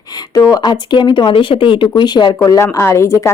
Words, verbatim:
তো আজকে আমি তোমাদের সাথে এইটুকুই শেয়ার করলাম। আর এই যে